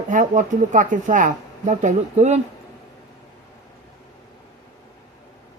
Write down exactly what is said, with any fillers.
Theo waktu lu kakek saya, dah terlalu kun.